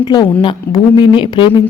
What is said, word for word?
ఇంట్లో ఉన్న భూమిని ప్రేమించ